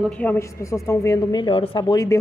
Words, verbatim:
Que realmente as pessoas estão vendo melhor o sabor e deu